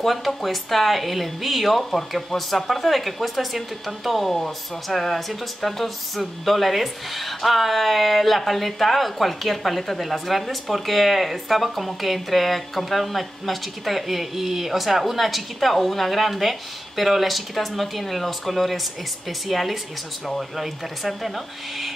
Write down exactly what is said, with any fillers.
cuánto cuesta el envío, porque pues aparte de que cuesta ciento y tantos, o sea, cientos y tantos dólares uh, la paleta, cualquier paleta de las grandes, porque estaba como que entre comprar una más chiquita y, y o sea, una chiquita o una grande, pero las chiquitas no tienen los colores especiales y eso es lo, lo interesante, ¿no?